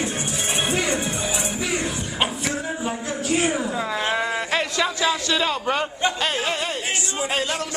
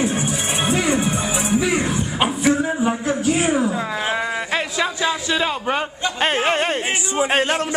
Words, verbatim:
I'm feeling like a yeah. Uh, hey, shout y'all shit out, bro. Hey, hey, hey. Hey, let them know.